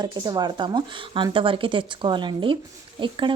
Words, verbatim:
వరకు అయితే వాడతామో అంతవరకే తెచ్చుకోవాలండి. ఇక్కడ